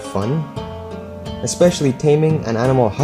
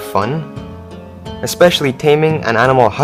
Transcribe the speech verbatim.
fun, especially taming an animal